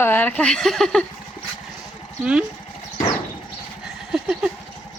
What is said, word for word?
Arkadaşlar. Hmm?